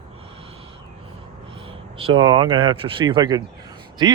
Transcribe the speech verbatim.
So I'm going to have to see if I could